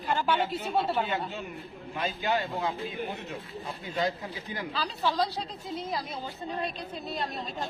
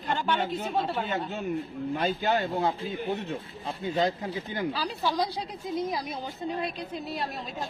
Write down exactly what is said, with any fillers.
খারাপ ভালো কিছু বলতে পারবো না। একজন নায়িকা এবং আপনি প্রযোজক, আপনি জায়েদ খানকে চিনেন না? আমি সালমান শাহকে চিনি, আমি ওমর সানি ভাইকে চিনি, আমি অমিতাভ